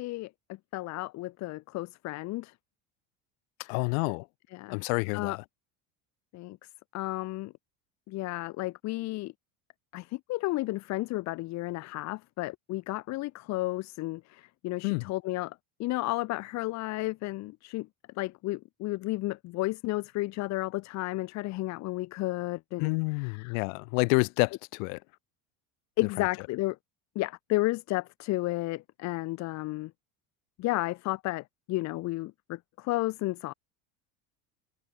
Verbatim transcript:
I I fell out with a close friend. Oh, no. Yeah. I'm sorry to hear Uh, that. thanks. Um, yeah, like we I think we'd only been friends for about a year and a half, but we got really close and you know, she Mm. told me all, you know, all about her life and she like we we would leave m- voice notes for each other all the time and try to hang out when we could and Mm, yeah, like, there was depth to it, to the friendship. exactly. There yeah, there was depth to it and um yeah, I thought that, you know, we were close and saw